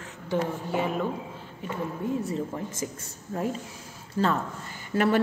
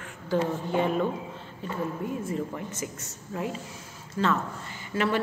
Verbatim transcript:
the yellow, it will be zero point six, right? Now number